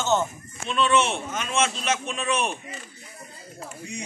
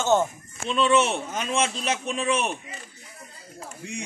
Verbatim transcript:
পনেরো, আনোয়ার দু লাখ পনেরো।